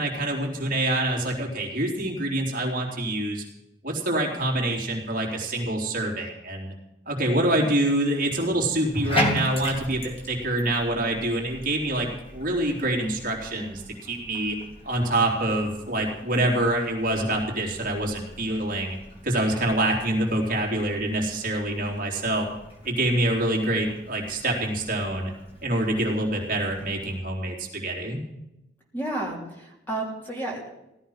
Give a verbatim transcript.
I kind of went to an A I and I was like, okay, here's the ingredients I want to use. What's the right combination for like a single serving? And okay, what do I do? It's a little soupy right now. I want it to be a bit thicker. Now what do I do? And it gave me like really great instructions to keep me on top of like whatever it was about the dish that I wasn't feeling, because I was kind of lacking in the vocabulary to necessarily know myself. It gave me a really great like stepping stone in order to get a little bit better at making homemade spaghetti. Yeah. Um, so yeah,